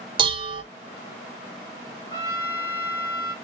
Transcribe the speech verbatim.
(no speech)